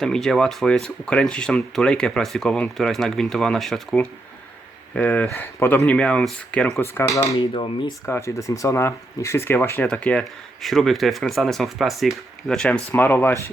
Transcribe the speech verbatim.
Potem idzie, łatwo jest ukręcić tą tulejkę plastikową, która jest nagwintowana w środku. Podobnie miałem z kierunkowskazami do Miska, czyli do Simpsona, i wszystkie właśnie takie śruby, które wkręcane są w plastik, zacząłem smarować